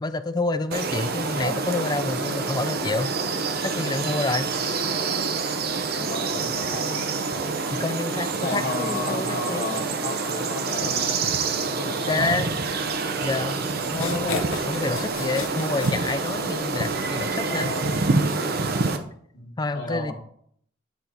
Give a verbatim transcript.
Bây giờ tôi thua thì tôi mới chịu, cái này tôi có thua ở đâu mà tôi không bỏ tôi chịu. Tất nhiên là tôi thua rồi. Thì coi như thách thách ra giờ không không được thích gì mua rồi chạy nói thì là thích nè thôi cứ đi